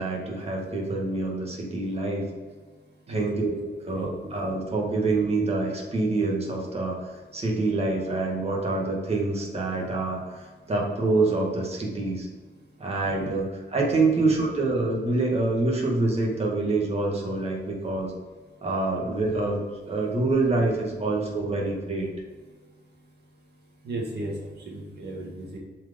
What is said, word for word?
that you have given me on the city life. Thank you uh, uh, for giving me the experience of the city life and what are the things that are the pros of the cities. And uh, I think you should uh, villa- uh, you should visit the village also, like because uh, wi- uh, uh, rural life is also very great. Yes, yes, absolutely. I will visit.